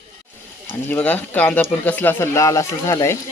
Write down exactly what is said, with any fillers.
आणि हे बघा कांदा पण कसला असं लाल असं झालाय.